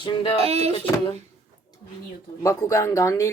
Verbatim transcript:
Şimdi artık ee, açalım. Bakugan Gandhi